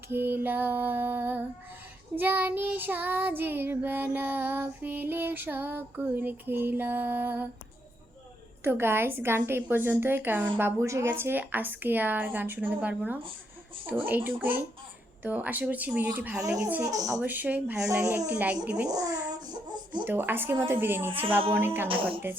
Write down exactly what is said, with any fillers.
খেলা, জানি সাজের বেলা ফেলে সকল খেলা। তো গাইস গানটা এই পর্যন্তই, কারণ বাবু উঠে গেছে, আজকে আর গান শোনাতে পারবো না। তো এইটুকুই। তো আশা করছি ভিডিওটি ভালো লেগেছে, অবশ্যই ভালো লাগলে একটি লাইক দিবেন। তো আজকের মতো বিদায় নিচ্ছি, বাবু অনেক কান্না করতেছে।